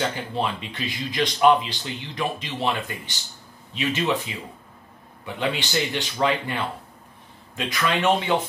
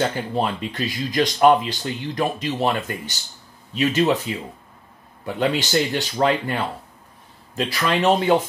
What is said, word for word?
second one, because you just, obviously, you don't do one of these. You do a few. But let me say this right now. The trinomial